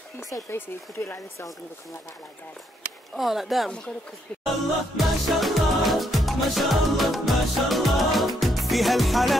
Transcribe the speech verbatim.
He said basically if you do it like this, they're going to become like that, like that. Oh, like them? Oh my God, look at